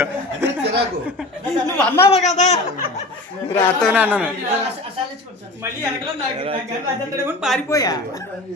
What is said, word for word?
నువ్వు అన్నావు కదా రాతోనే అన్నాను పారిపోయా.